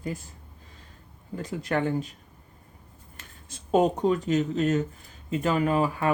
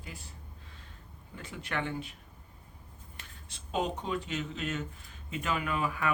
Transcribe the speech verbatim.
this little challenge. It's awkward, you, you, you don't know how